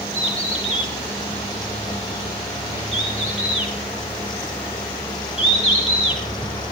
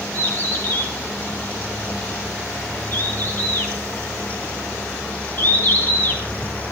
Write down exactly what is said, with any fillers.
(no speech)